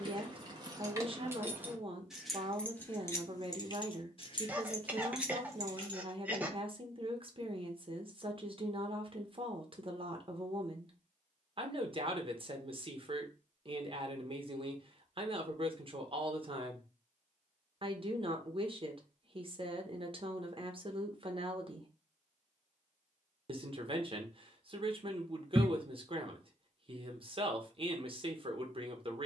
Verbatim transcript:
Yet, I wish I might for once borrow the pen of a ready writer, because I cannot help knowing that I have been passing through experiences such as do not often fall to the lot of a woman. "I've no doubt of it," said Miss Seifert, and added amazingly, "I'm out for birth control all the time." "I do not wish it," he said in a tone of absolute finality. This intervention, Sir Richmond would go with Miss Grammont. He himself and Miss Seifert would bring up the